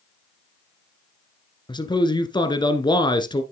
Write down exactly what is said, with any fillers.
I suppose you thought it unwise to